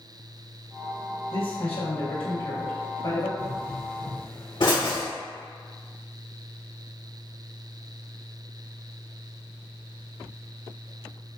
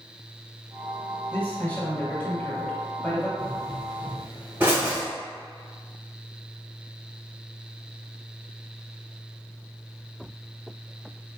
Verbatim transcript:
This I shall endeavor to repair by developing.